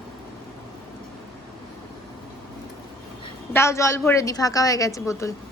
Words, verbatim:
দাও জল ভরে দি, ফাঁকা হয়ে গেছে বোতল।